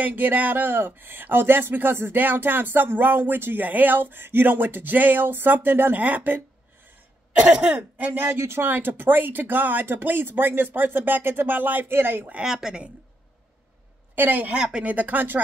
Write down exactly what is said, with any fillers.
can't get out of. Oh, that's because it's downtime. Something wrong with you, your health. You don't went to jail. Something done happened. And now you're trying to pray to God to please bring this person back into my life. It ain't happening. It ain't happening. The contract.